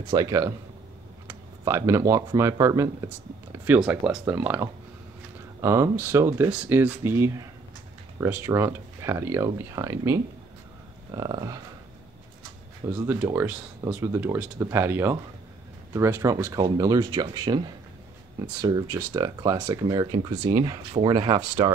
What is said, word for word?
It's like a five minute walk from my apartment. It's, it feels like less than a mile. Um, so this is the restaurant patio behind me. Uh, those are the doors. Those were the doors to the patio. The restaurant was called Miller's Junction. It served just a classic American cuisine, four and a half stars.